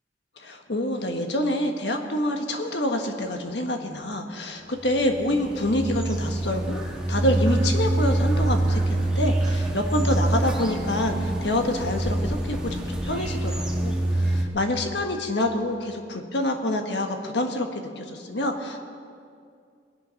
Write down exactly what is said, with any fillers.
오, 나 예전에 대학 동아리 처음 들어갔을 때가 좀 생각이 나. 그때 모임 분위기가 좀 낯설고 다들 이미 친해 보여서 한동안 어색했는데 몇 번 더 나가다 보니까 대화도 자연스럽게 섞이고 점점 편해지더라고. 만약 시간이 지나도 계속 불편하거나 대화가 부담스럽게 느껴졌으면